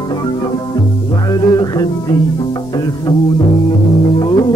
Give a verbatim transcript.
وعلى خدي الفنون